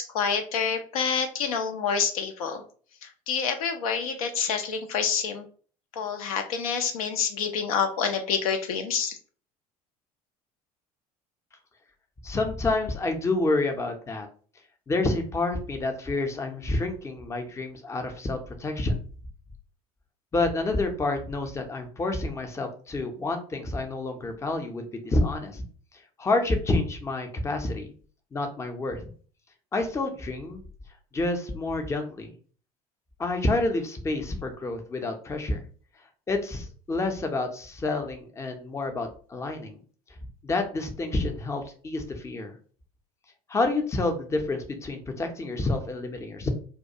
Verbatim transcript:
quieter, but you know, more stable. Do you ever worry that settling for simple happiness means giving up on a bigger dreams? Sometimes I do worry about that. There's a part of me that fears I'm shrinking my dreams out of self protection. But another part knows that I'm forcing myself to want things I no longer value would be dishonest. Hardship changed my capacity, not my worth. I still dream, just more gently. I try to leave space for growth without pressure. It's less about selling and more about aligning. That distinction helps ease the fear. How do you tell the difference between protecting yourself and limiting yourself?